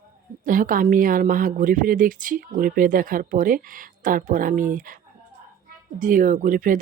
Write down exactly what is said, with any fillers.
যাই হোক আমি আর মাহা ঘুরে ফিরে দেখছি, ঘুরে ফিরে দেখার পরে তারপর আমি দিয়ে ঘুরে ফিরে